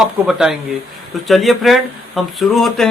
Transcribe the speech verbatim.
आपको बताएंगे। तो चलिए फ्रेंड, हम शुरू होते हैं।